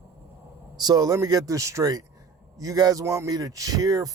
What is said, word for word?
So let me get this straight. You guys want me to cheer